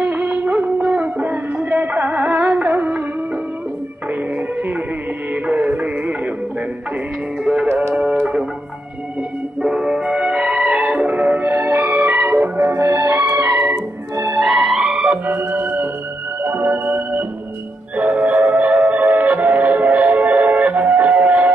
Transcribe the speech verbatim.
ജീവരാഗം